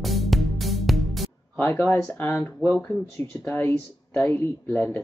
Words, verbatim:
Hi guys, and welcome to today's Daily Blender